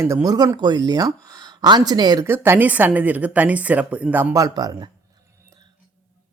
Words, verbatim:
இந்த முருகன் கோயில்லையும் ஆஞ்சநேயருக்கு தனி சன்னதி இருக்குது, தனி சிறப்பு. இந்த அம்பாள் பாருங்கள்,